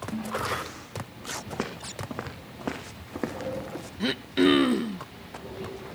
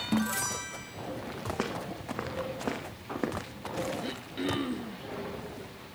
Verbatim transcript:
(no speech)